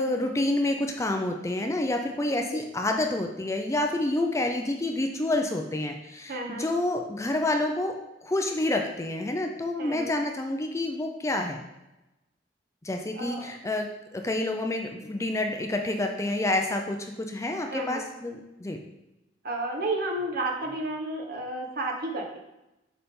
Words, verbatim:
Routine में कुछ काम होते हैं ना, या फिर कोई ऐसी आदत होती है, या फिर यूं कह लीजिए कि रिचुअल्स होते हाँ, हैं हाँ। जो घर वालों को खुश भी रखते हैं, है ना? तो हुँ, मैं हुँ। जानना चाहूंगी कि वो क्या है। जैसे अ, कि अ, कई लोगों में डिनर इकट्ठे करते हैं, या ऐसा कुछ कुछ है आपके हाँ, हाँ। पास? जी। अ, नहीं हम रात का डिनर अ, साथ ही करते हैं।